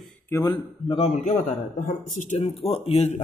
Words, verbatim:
Cable लगाओ बोल के बता रहा है। तो हम सिस्टम को यूज